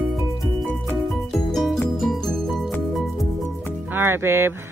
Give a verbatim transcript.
All right, babe.